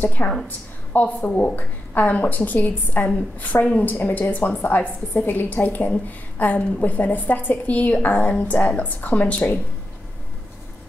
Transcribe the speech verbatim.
account of the walk, um, which includes um, framed images, ones that I've specifically taken um, with an aesthetic view, and uh, lots of commentary.